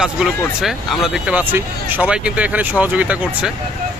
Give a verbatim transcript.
কাজগুলো করছে আমরা দেখতে পাচ্ছি, সবাই কিন্তু এখানে সহযোগিতা করছে।